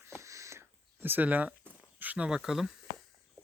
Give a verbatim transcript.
Mesela şuna bakalım.